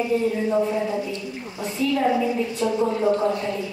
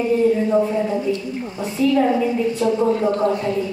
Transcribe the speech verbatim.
Gyönyörű Nógrád Adi, a szívem mindig csak gondokkal teli.